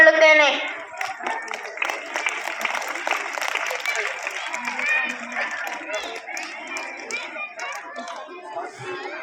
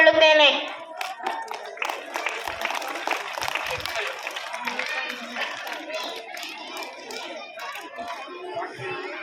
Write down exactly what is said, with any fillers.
ಹೇಳುತ್ತೇನೆ.